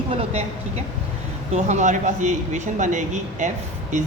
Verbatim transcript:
Equal होते हैं, ठीक है। तो हमारे पास ये इक्वेशन बनेगी एफ इज